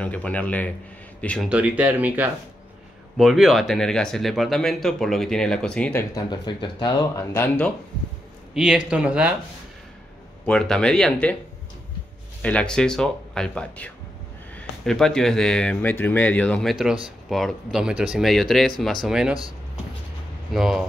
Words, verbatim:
que ponerle disyuntor y térmica. Volvió a tener gas el departamento, por lo que tiene la cocinita que está en perfecto estado, andando. Y esto nos da, puerta mediante, el acceso al patio. El patio es de metro y medio, dos metros por dos metros y medio, tres más o menos. No,